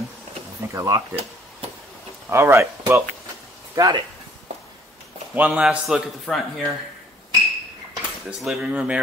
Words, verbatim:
I think I locked it. All right, well, got it. One last look at the front here. This living room area.